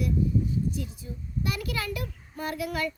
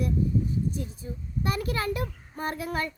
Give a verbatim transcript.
ചിരിച്ചു. തനിക്ക് രണ്ട് മാർഗങ്ങൾ